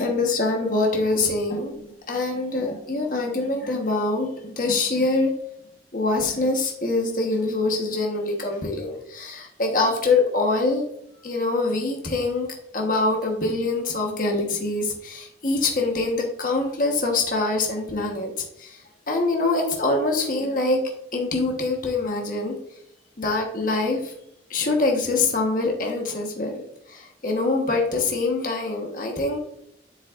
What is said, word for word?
understand what you're saying, and uh, your argument about the sheer vastness is the universe is genuinely compelling. Like, after all, you know, we think about a billions of galaxies, each contain the countless of stars and planets. And you know, it's almost feel like intuitive to imagine that life should exist somewhere else as well. You know, but at the same time, I think